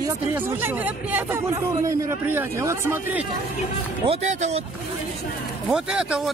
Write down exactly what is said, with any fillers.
Я трезвый человек. Это культурное мероприятие. Вот смотрите. Вот это вот. Вот это вот.